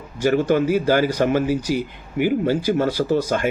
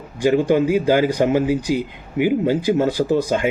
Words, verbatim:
జరుగుతోంది. దానికి సంబంధించి మీరు మంచి మనసుతో సహాయం